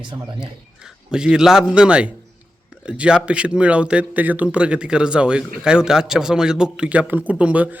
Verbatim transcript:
समाधानी आहे. म्हणजे लादणं नाही, जे अपेक्षित मिळवत आहेत त्याच्यातून प्रगती करत जावं. काय होतं आजच्या समाजात बघतोय की आपण कुटुंब